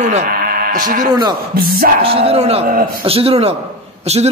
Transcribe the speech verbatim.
اش يديروا هنا؟ اش يديروا هنا؟ اش يديروا هنا؟ اش يديروا